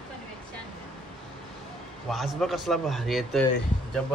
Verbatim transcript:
वाज बघ कसला भारी येतोय.